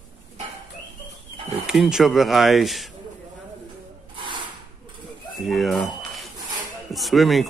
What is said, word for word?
Der Kincho-Bereich. Hier, der Swimming